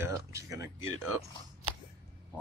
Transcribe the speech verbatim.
Yeah, I'm just gonna get it up.